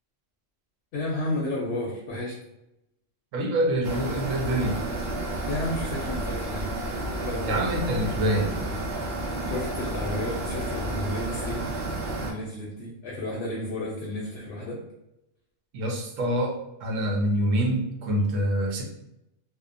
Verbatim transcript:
يا محمد، ايه الاخبار؟ وحش. حبيب قلبي يا جو، انت الدنيا. يا عم مش فاكر ازيك يا عم. ايه يا عم الاخبار؟ انت اللي مش باين. شفت العربيات؟ شفت الرينجز اللي نزلت دي؟ اخر واحده رين فورست اللي نزلت اخر واحده. يا اسطى، انا من يومين كنت آه، في